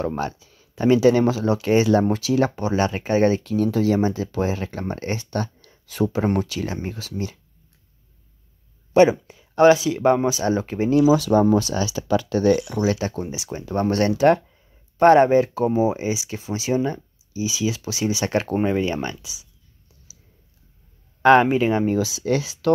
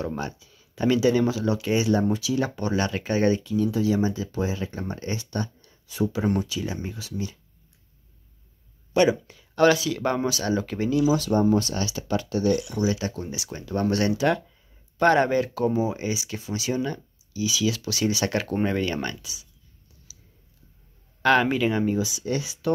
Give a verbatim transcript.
cromar. También tenemos lo que es la mochila. Por la recarga de quinientos diamantes puedes reclamar esta super mochila, amigos. Miren. Bueno, ahora sí, vamos a lo que venimos. Vamos a esta parte de ruleta con descuento. Vamos a entrar para ver cómo es que funciona y si es posible sacar con nueve diamantes. Ah, miren, amigos, esto